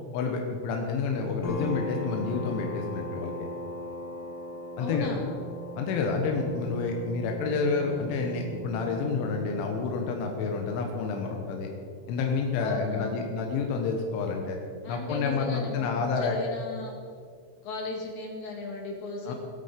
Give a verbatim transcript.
వాళ్ళు పె ఇప్పుడు అంత ఎందుకంటే ఒక రెజ్యూమ్ పెట్టేస్తే మన జీవితం పెట్టేసినట్టు వాళ్ళకి. అంతే అవునా? కదా! అంతే కదా! అంటే నువ్వు మీరెక్కడ చదివారు అంటే నే ఇప్పుడు నా రెజ్యూమ్ చూడండి. నా ఊరుంటది, నా పేరుంటది, నా ఫోన్ నంబర్ ఉంటది. ఇంతకు మించి ఆహ్, అవును. నా జీ నా జీవితం తెలుసుకోవాలంటే నా అంటే ఫోన్ నంబర్ నిజంగానే నొక్కితే నా మనం ఆధార్ యాడ్ చదివిన కాలేజీ నేమ్ గానివ్వండి, ఆ! పర్సన్